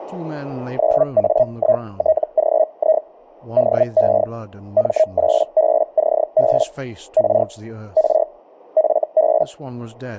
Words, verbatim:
Two men lay prone upon the ground, one bathed in blood and motionless, with his face towards the earth. This one was dead.